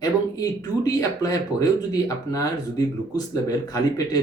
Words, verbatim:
এবং এই two D অ্যাপ্লাইয়ের পরেও যদি আপনার যদি গ্লুকোজ লেভেল খালি পেটে